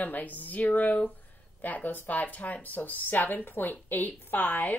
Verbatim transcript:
My zero, that goes five times, so seven point eight five.